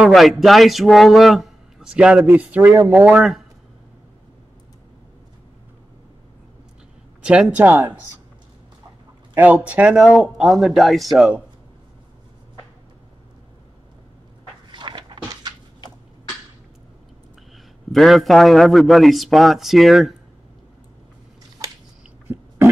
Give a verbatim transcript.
All right, dice roller. It's got to be three or more. Ten times. El Teno on the Dice-O. Verifying everybody's spots here.